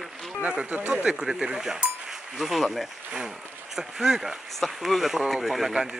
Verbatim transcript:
なんか撮ってくれてるじゃん。そうだね。うん。スタッフがスタッフが撮ってくれてる。こんな感じで。